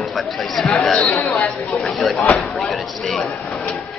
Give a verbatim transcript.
If I place here, that I feel like I'm pretty good at staying.